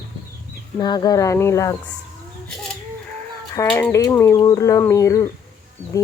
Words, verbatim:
Nagarani logs. Hi అండి, మీ ఊర్లో మీరు